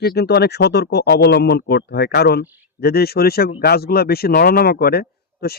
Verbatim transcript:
কৃষককে কিন্তু অনেক সতর্ক অবলম্বন করতে হয়, কারণ যদি সরিষা গাছগুলো বেশি নড়ানামা করে তো